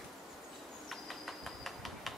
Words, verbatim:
(no speech)